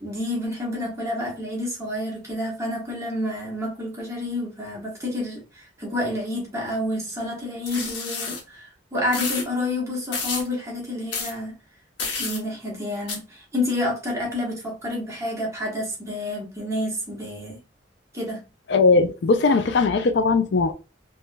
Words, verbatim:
دي بنحب ناكلها بقى في العيد الصغير وكده، فانا كل ما ما اكل كشري ب- بفتكر اجواء العيد بقى والصلاة العيد و... وقعدة القرايب والصحاب والحاجات اللي هي من الناحية دي يعني. انتي ايه اكتر اكلة بتفكرك بحاجة، بحدث، ب... بناس، ب... كده؟ آه، بصي انا متفقه معاكي طبعا في